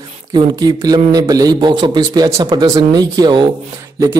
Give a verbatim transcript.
कि उनकी फिल्म ने भले ही बॉक्स ऑफिस पे अच्छा प्रदर्शन नहीं किया हो, लेकिन